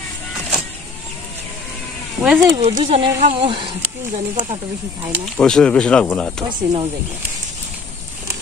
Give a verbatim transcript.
ওই যে দুজনে খামো তিনজনে কথা তো বেশি খাই না পয়সা বেশি লাগবে না তো পয়সা নাও যাই